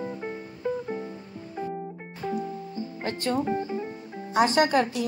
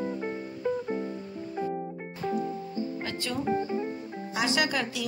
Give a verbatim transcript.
बच्चों, आशा करती